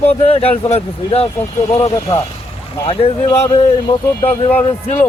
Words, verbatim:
পথে গাড়ি চালাইতেছে, এটা সবচেয়ে বড় কথা। আগে যেভাবে এই মোটরটা যেভাবে ছিল